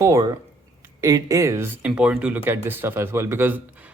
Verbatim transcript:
four, it is important to look at this stuff as well, because